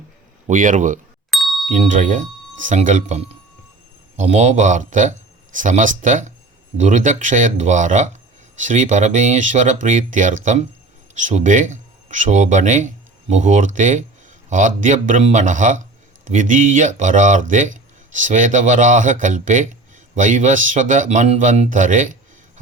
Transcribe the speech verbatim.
உயர்வு. இன்றைய சங்கல்பம். அமோபார்த்த சமஸ்த துரிதக்ஷயத்வாரா ஸ்ரீ பரமேஸ்வர பிரீத்தியர்த்தம் சுபே க்ஷோபனே முகூர்த்தே ஆத்ய பிரம்மணः த்விதீய பரார்த்தே ஸ்வேதவராக கல்பே வைவஸ்வத மன்வந்தரே